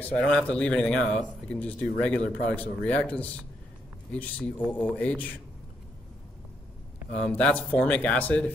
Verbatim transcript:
So I don't have to leave anything out. I can just do regular products of reactants, H C O O H. Um, that's formic acid.